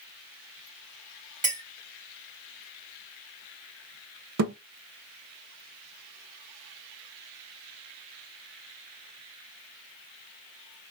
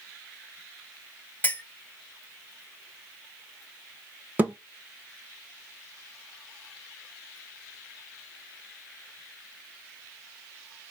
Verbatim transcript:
(no speech)